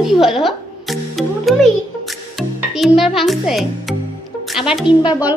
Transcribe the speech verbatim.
কি বলো পুটুলি তিনবার ভাঙছে আবার তিনবার বল